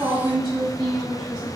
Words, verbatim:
fall into a theme, which was